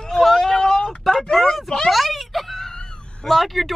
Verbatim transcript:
Oh, baboons bite! Lock your door.